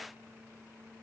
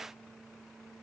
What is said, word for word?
(no speech)